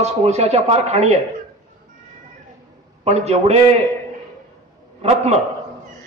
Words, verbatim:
कोळशाच्या फार खाणी आहेत, पण जेवढे रत्न